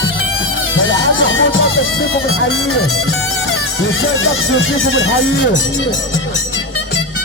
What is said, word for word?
الحاج محمود بطش فيكم بنحييه، والشيخ بطش فيكم بنحييه.